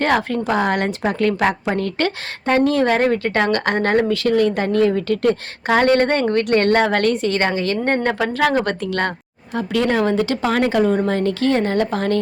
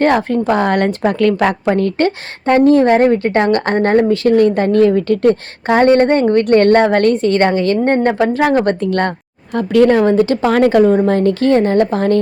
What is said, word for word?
பண்ணிவிட்டு ஆஃப்ரின் பா lunch பேக்லேயும் back பண்ணிவிட்டு தண்ணியை வேற விட்டுட்டாங்க. அதனால் மிஷின்லேயும் தண்ணியை விட்டுட்டு காலையில் தான் எங்கள் வீட்டில் எல்லா வேலையும் செய்கிறாங்க. என்னென்ன பண்ணுறாங்க பார்த்தீங்களா? அப்படியே நான் வந்துட்டு பானை கழுவுணுமா இன்றைக்கி, அதனால் பானை